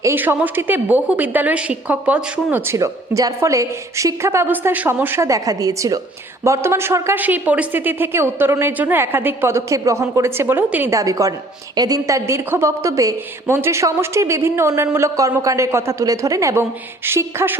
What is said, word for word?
এই সমষ্টিতে বহু বিদ্যালয়ের শিক্ষক পদ শূন্য ছিল, যার ফলে শিক্ষা ব্যবস্থায় সমস্যা দেখা দিয়েছিল। বর্তমান সরকার সেই পরিস্থিতি থেকে উত্তরণের জন্য একাধিক পদক্ষেপ গ্রহণ করেছে বলেও তিনি দাবি করেন। এদিন তার দীর্ঘ বক্তব্যে মন্ত্রী সমষ্টির বিভিন্ন উন্নয়নমূলক কর্মকাণ্ডের কথা তুলে ধরেন এবং শিক্ষা